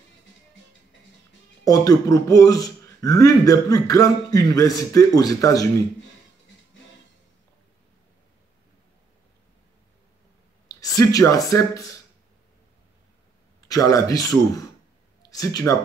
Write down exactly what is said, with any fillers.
on te propose l'une des plus grandes universités aux États-Unis. Si tu acceptes, tu as la vie sauve. Si tu n'as